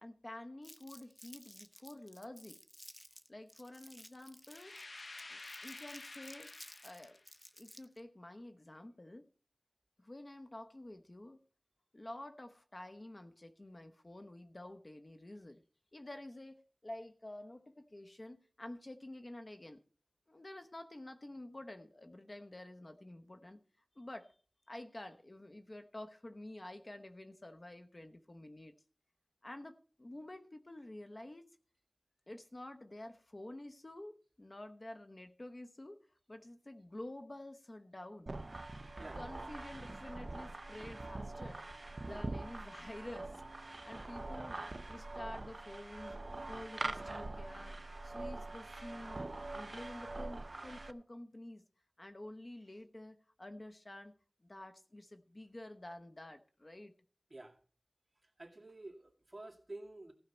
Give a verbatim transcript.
and panic would hit before logic. Like for an example, you can say, uh, if you take my example, when I'm talking with you, lot of time I'm checking my phone without any reason. If there is a like a notification, I'm checking again and again. There is nothing nothing important. Every time there is nothing important, but I can't, if, if you're talking about me, I can't even survive twenty-four minutes. And the moment people realize it's not their phone issue, not their network issue, but it's a global shutdown. Confusion definitely spread faster than any virus, and people restart the phones, call the customer care, switch the SIM, and blame the tel- telecom companies, and only later understand that it's a bigger than that, right? Yeah, actually, first thing